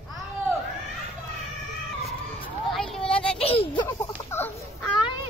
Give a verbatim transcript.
Ay, wala na din. Ay.